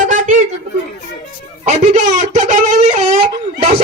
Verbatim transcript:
ଅଧିକ ଅର୍ଥ କମାଇ ଦଶ